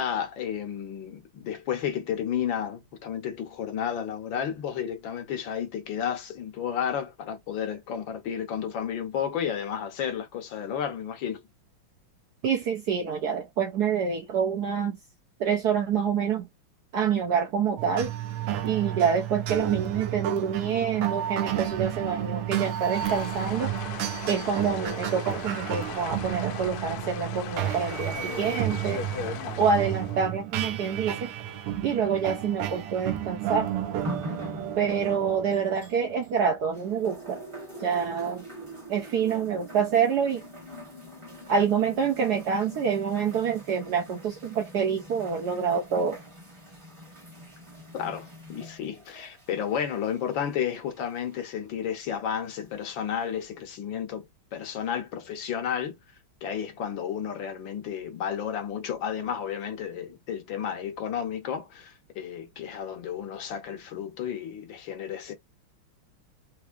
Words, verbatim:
eh, después de que termina justamente tu jornada laboral, vos directamente ya ahí te quedás en tu hogar para poder compartir con tu familia un poco y además hacer las cosas del hogar, me imagino. Sí, sí, sí, no, ya después me dedico unas tres horas más o menos a mi hogar como tal. Y ya después que los niños estén durmiendo, que mi esposo ya se bañó, que ya está descansando, es cuando me toca como que va a poner a colocar a hacer la comida para el día siguiente o adelantarla como quien dice, y luego ya sí me acuesto a descansar. Pero de verdad que es grato, a mí me gusta, ya es fino, me gusta hacerlo y hay momentos en que me canso y hay momentos en que me acuesto súper feliz por haber logrado todo. Claro, y sí. Pero bueno, lo importante es justamente sentir ese avance personal, ese crecimiento personal, profesional, que ahí es cuando uno realmente valora mucho, además obviamente de- del tema económico, eh, que es a donde uno saca el fruto y le genera ese